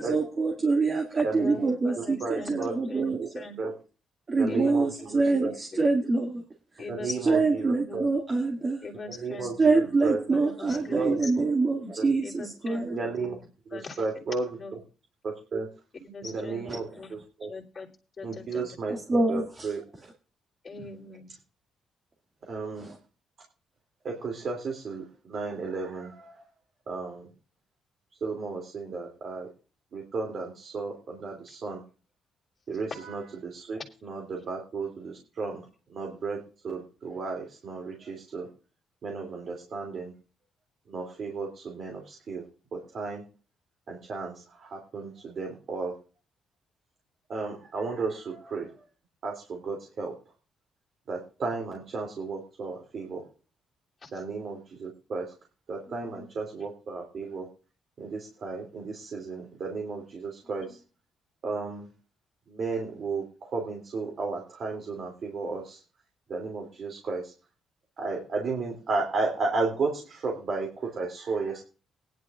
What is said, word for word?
Zokotoria katiri babasika tarabobosa. Remove strength, strength, Lord. Strength like no other. Strength like no other in the name of Jesus Christ. In the name of Jesus Christ, Lord, for strength. In the name of Jesus Christ. In Jesus' mighty name, I pray. Amen. Um, Ecclesiastes nine eleven. Um, Solomon was saying that I returned and saw under the sun. The race is not to the swift, nor the battle to the strong, nor bread to the wise, nor riches to men of understanding, nor favor to men of skill, but time and chance happen to them all. Um, I want us to pray, ask for God's help, that time and chance will work to our favor. In the name of Jesus Christ, that time and chance will work to our favor in this time, in this season. In the name of Jesus Christ. Um, men will come into our time zone and favor us. In the name of Jesus Christ. I, I didn't mean I, I I got struck by a quote I saw yesterday.